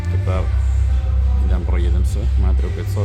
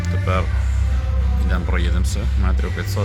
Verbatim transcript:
Тепер йдемо проїдемося, метрів п'ятсот.